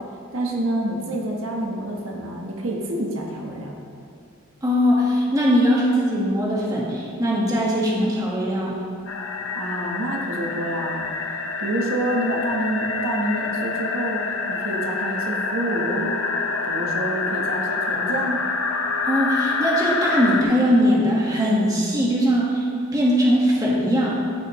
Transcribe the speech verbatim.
但是呢，你自己在家里磨的粉呢，你可以自己加调味料。哦，那你要是自己磨的粉，那你加一些什么调味料？啊，那可就多了。比如说，你把大米大米碾碎之后，你可以加上一些腐乳，比如说你可以加一些甜酱。哦，那这个大米它要碾得很细，就像变成粉一样。